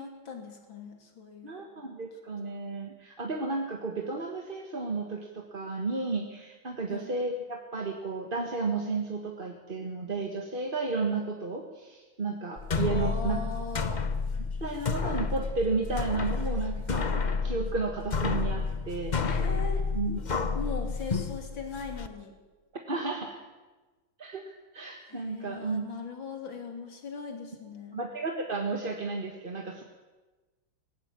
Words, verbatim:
あったんですかね、そういうなんなんですか時。ね。あ、でもなんかこうベトナム戦争の時とかに、なんか女はい。性、やっぱりこう男性はもう戦争とか言ってるので、女性がいろんなことを、なんか家の中あみたいなのが残ってるみたいなのもなんか記憶の片隅にあって、ー、えうん、ー、もう戦争してないのに。なんか、うえー、あ、ん、なるほど。え、面白いですね。間違ってたら申し訳ないんですけど、なんか